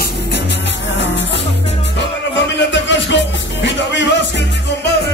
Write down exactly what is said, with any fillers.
Toda la familia de Casco y David Vázquez, mi compadre.